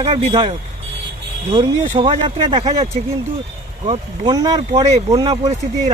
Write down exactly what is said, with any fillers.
বিধায়ক ধর্মীয় শোভাযাত্রায় দেখা যাচ্ছে, কিন্তু বন্যার পরে বন্যা পরিস্থিতি